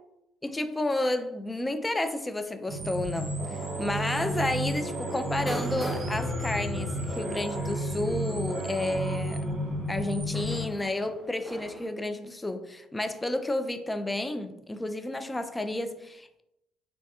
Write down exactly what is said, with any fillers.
E, tipo, não interessa se você gostou ou não. Mas ainda, tipo, comparando as carnes Rio Grande do Sul, é, Argentina, eu prefiro acho que Rio Grande do Sul. Mas pelo que eu vi também, inclusive nas churrascarias,